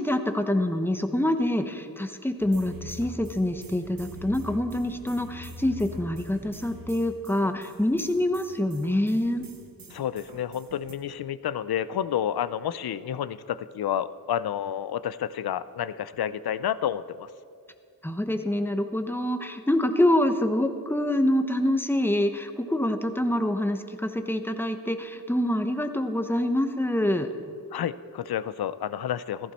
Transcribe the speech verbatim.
てあった方なのに、そこまで助けてもらって親切にしていただくと、なんか本当に人の親切のありがたさっていうか、身に染みますよね。そうですね、本当に身に染みたので、今度あの、もし日本に来た時は、あの、私たちが何かしてあげたいなと思ってます。そうですね、なるほど。なんか今日すごくあの楽しい、心温まるお話聞かせていただいて、どうもありがとうございます。はい、こちらこそ、あの、話してほん